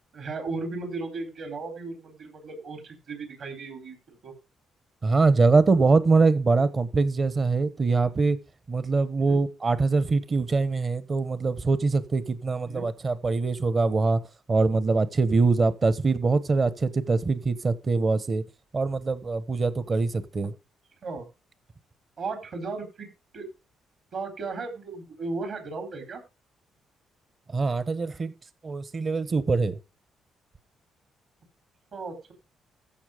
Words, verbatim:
है और भी मंदिर होंगे इनके अलावा भी, और मंदिर मतलब और चीजें भी दिखाई गई होगी फिर तो। हाँ, जगह तो बहुत बड़ा, एक बड़ा कॉम्प्लेक्स जैसा है तो यहाँ पे मतलब वो हम्म। आठ हजार फीट की ऊंचाई में है, तो मतलब सोच ही सकते हैं कितना मतलब हम्म। अच्छा परिवेश होगा वहाँ। और मतलब अच्छे व्यूज, आप तस्वीर बहुत सारे अच्छे अच्छे तस्वीर खींच सकते हैं वहाँ से। और मतलब अ, पूजा तो कर ही सकते हैं। अच्छा, आठ हजार फीट का क्या है मतलब, वो है ग्राउंड है क्या? हाँ, आठ हजार फीट सी लेवल से ऊपर है। हाँ अच्छा।